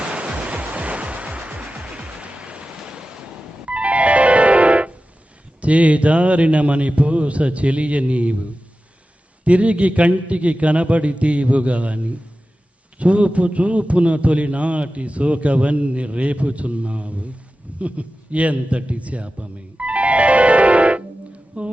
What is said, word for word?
చేదారిన మణిపూస చెలియ నీవు తిరిగి కంటికి కనబడి తీవుగాని చూపు చూపున తొలినాటి శోకవన్ని రేపుచున్నావు ఎంతటి శాపమే.